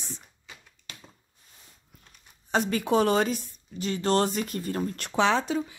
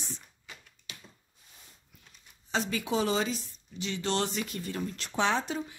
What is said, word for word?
as bicolores de doze que viram vinte e quatro